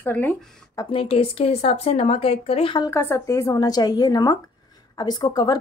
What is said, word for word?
कर लें। अपने टेस्ट के हिसाब से नमक ऐड करें, हल्का सा तेज़ होना चाहिए नमक। अब इसको कवर